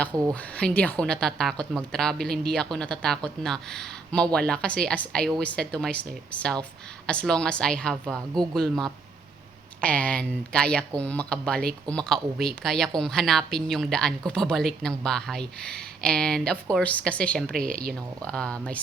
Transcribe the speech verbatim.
ako hindi ako natatakot mag-travel, hindi ako natatakot na mawala kasi as I always said to myself, as long as I have a Google Map and kaya kong makabalik o makauwi, kaya kong hanapin yung daan ko pabalik ng bahay. And of course kasi syempre you know uh, my